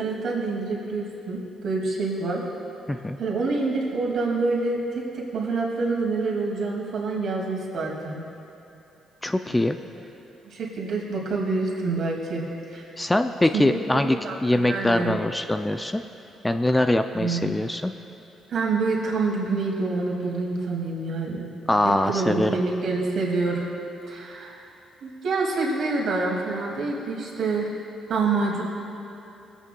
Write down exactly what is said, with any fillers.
internetten de indirebiliyorsun. Böyle bir şey var. Hani onu indirip oradan böyle tek tek baharatların da neler olacağını falan yazmışlardı. Çok iyi. Bu şekilde bakabilirsin belki. Sen peki hangi yemeklerden hoşlanıyorsun? Yani neler yapmayı seviyorsun? Ben böyle tam bir Güneydoğu Anadolu insanıyım yani. Aa, severim. Yemeklerini seviyorum. Gel sebzeleri de aram falan değil de işte lahmacun.